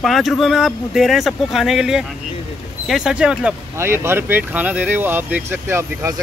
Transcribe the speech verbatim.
पाँच रुपए में आप दे रहे हैं सबको खाने के लिए? हाँ जी। क्या सच है मतलब? हाँ, ये भर पेट खाना दे रहे हो, आप देख सकते हैं, आप दिखा सकते हैं।